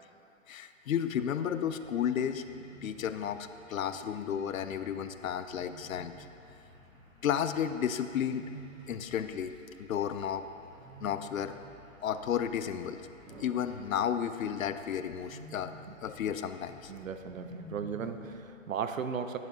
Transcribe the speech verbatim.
You remember those school days? Teacher knocks classroom door and everyone stands like saints. Class get disciplined instantly. Door knock, knocks were authority symbols. Even now we feel that fear emotion, uh, uh, fear sometimes. Definitely, definitely. Bro, even washroom locks